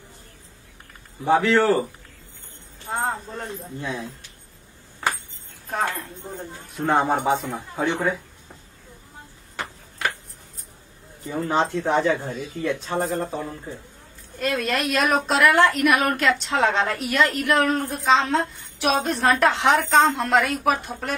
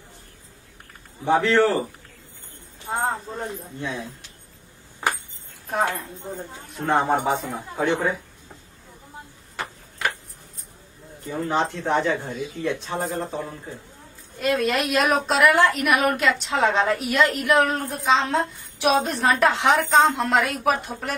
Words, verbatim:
भाभी हो? हाँ बोलो। यहाँ का बोलो। सुना हमार बात सुना, खड़ी होकर क्यों ना थी तो आजा घरे थी, अच्छा लगला तो उनके ए भैया ये लोग करेला, इन्हा लोग के अच्छा लगाला। ये इ लोग के काम में चौबीस घंटा हर काम हमारे ऊपर थोपले